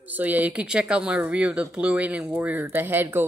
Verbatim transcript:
So yeah, you can check out my review of the Blue Alien Warrior, the head goes